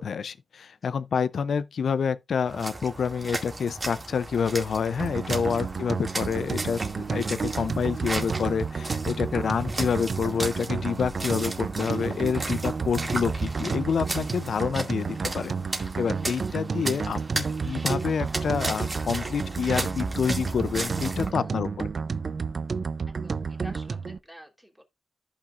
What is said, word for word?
কথায় আসি। এখন পাইথনের কিভাবে একটা আ প্রোগ্রামিং এটাকে স্ট্রাকচার কিভাবে হয়, হ্যাঁ? এটা ওয়ার্ক কিভাবে করে, এটা এটাকে কম্পাইল কিভাবে করে, এটাকে রান কিভাবে করব, এটাকে ডিবাগ কিভাবে করতে হবে, এর ডিবাগ কোড গুলো কি, কি? এগুলো আপনাকে ধারণা দিয়ে দিতে পারে। এবার এইটা দিয়ে আপনি কিভাবে একটা আ কমপ্লিট ইআরপি তৈরি করবেন, এটা তো আপনার উপরে। একদম। এটা আসলে আপনি আ ঠিক বল